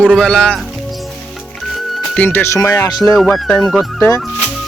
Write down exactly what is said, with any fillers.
দুপুরবেলা তিনটের সময় আসলে ওভার টাইম করতে